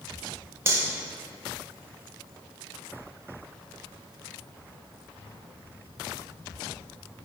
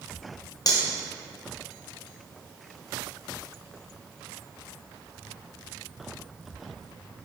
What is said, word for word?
(no speech)